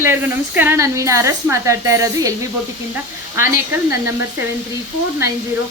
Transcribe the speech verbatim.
ಎಲ್ಲರಿಗೂ ನಮಸ್ಕಾರ. ನಾನು ವೀಣಾ ಅರಸ್ ಮಾತಾಡ್ತಾ ಇರೋದು ಎಲ್ ವಿ ಬೋಟಿಕಿಂದ ಆನೇಕಲ್. ನನ್ನ number seven three four nine zero